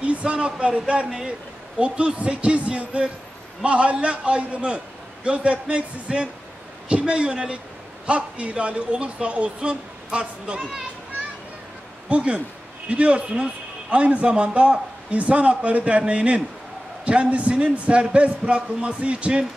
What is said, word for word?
İnsan Hakları Derneği otuz sekiz yıldır mahalle ayrımı gözetmeksizin kime yönelik hak ihlali olursa olsun karşısında durur. Bugün biliyorsunuz aynı zamanda İnsan Hakları Derneği'nin kendisinin serbest bırakılması için